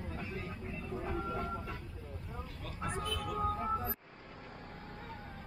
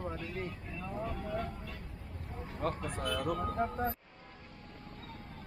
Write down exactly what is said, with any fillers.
Oh, kasarap.